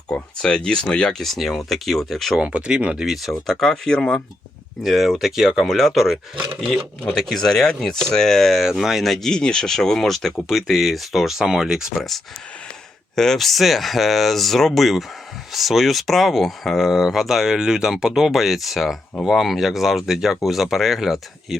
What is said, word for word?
Це дійсно якісні отакі, от, якщо вам потрібно, дивіться, отака фірма, отакі акумулятори і отакі зарядні, це найнадійніше, що ви можете купити з того ж самого AliExpress. Все, зробив свою справу, гадаю, людям подобається. Вам, як завжди, дякую за перегляд і